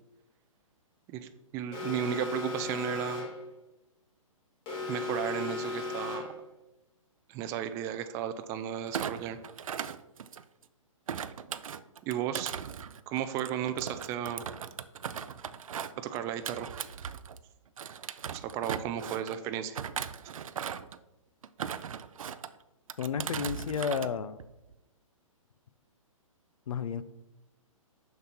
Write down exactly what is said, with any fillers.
Y, y mi única preocupación era mejorar en eso que estaba, en esa habilidad que estaba tratando de desarrollar. ¿Y vos, cómo fue cuando empezaste a, a tocar la guitarra? O sea, para vos, ¿cómo fue esa experiencia? Fue una experiencia más bien